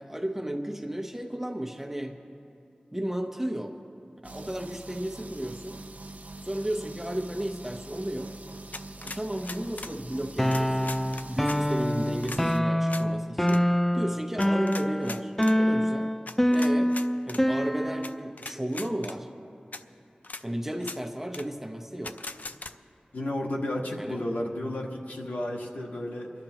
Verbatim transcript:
Aruka'nın gücünü şey kullanmış, hani bir mantığı yok. Yani o kadar güç dengesi kuruyorsun. Sonra diyorsun ki Aruka ne isterse oluyor. Tamam, bunu nasıl blok ediyorsun? Güç sisteminin dengesizliğinden çıkmaması için. Diyorsun ki ağır bedeli var. O da güzel. Eee hani ağır bedel şovuna mı var? Hani can isterse var, can istemezse yok. Yine orada bir açık yani buluyorlar. Diyorlar ki Killua işte böyle